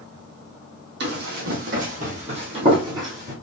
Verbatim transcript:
(no speech)